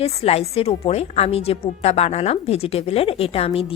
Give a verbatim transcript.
স্লাইসের ওপরে আমি যে পুরটা বানালাম ভেজিটেবলের, এটা আমি